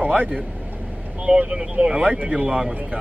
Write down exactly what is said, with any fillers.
I like it. I like to get along with the cops.